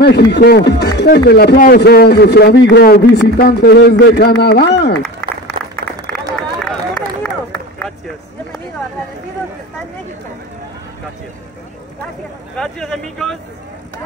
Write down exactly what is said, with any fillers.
México, denle el aplauso a nuestro amigo visitante desde Canadá. Bienvenido. Gracias. Bienvenido, agradecidos que está en México. Gracias. Gracias. Gracias, amigos.